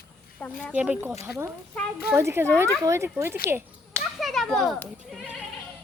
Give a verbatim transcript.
এবার কথা বল। ওইদিকে ওইদিকে ওইদিকে ওইদিকে যাবো।